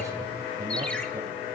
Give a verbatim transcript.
(no speech)